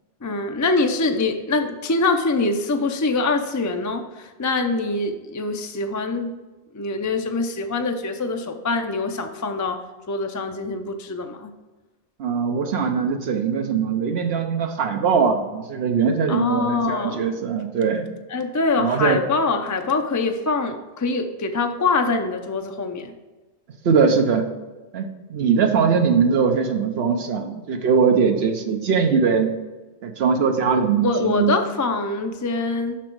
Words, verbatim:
嗯，那你是你那听上去你似乎是一个二次元哦，那你有喜欢你有你有什么喜欢的角色的手办，你有想放到桌子上进行布置的吗？呃，我想呢就整一个什么雷电将军的海报啊，是个原神里面我很喜欢的角哦，色，对，哎，对哦，然后再海报海报可以放，可以给它挂在你的桌子后面。是的，是的，哎，你的房间里面都有些什么装饰啊？就是给我一点就是建议呗，在装修家里面的我我的建议。房间。